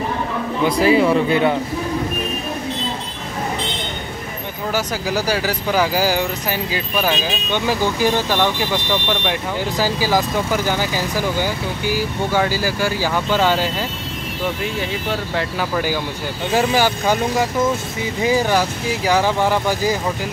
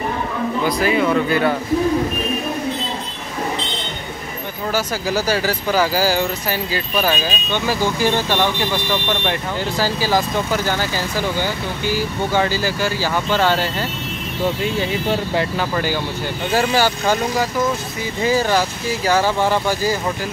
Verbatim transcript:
वसई और विरार। मैं थोड़ा सा गलत एड्रेस पर आ गया, एवरसाइन गेट पर आ गया। तो अब मैं गोकीर तालाब के बस स्टॉप पर बैठा हूँ। एवरसाइन के लास्ट स्टॉप पर जाना कैंसिल हो गया क्योंकि वो गाड़ी लेकर यहाँ पर आ रहे हैं, तो अभी यहीं पर बैठना पड़ेगा मुझे। अगर मैं अब खा लूँगा तो सीधे रात के ग्यारह बारह बजे होटल